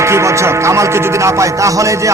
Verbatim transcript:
কি বলছো? কামালকে যদি না পাই তাহলে যে